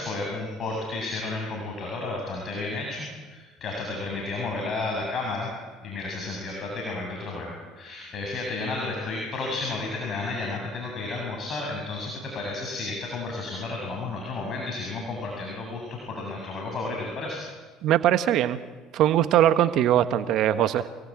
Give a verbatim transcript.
Fue un board que hicieron en computadora bastante bien hecho, que hasta te permitía mover la, la cámara y mira, se sentía prácticamente otro juego. Eh, fíjate, Jonathan, estoy próximo ahorita que me van a llamar, que tengo que ir a almorzar, entonces ¿qué te parece si esta conversación la retomamos en otro momento y seguimos compartiendo gustos por nuestro juego favorito? ¿Te parece? Me parece bien. Fue un gusto hablar contigo bastante, José.